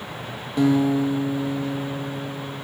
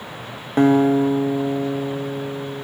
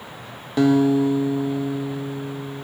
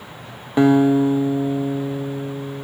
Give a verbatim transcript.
(no speech)